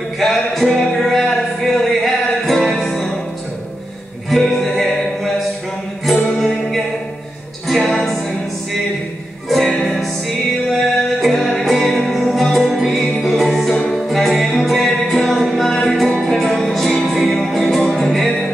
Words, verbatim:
The kind of trucker out of Philly had a nice long toe, and he's the head west from the Cumberland Gap to Johnson City, Tennessee. Well, I gotta get a home people, son. I ain't no baby, come to mind. I know that she's the only one that ever